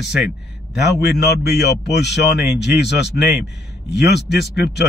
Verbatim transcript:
That will not be your portion in Jesus' name. Use this scripture